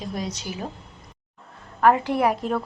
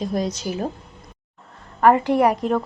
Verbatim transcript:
হয়েছিল। আর ঠিক একই রকম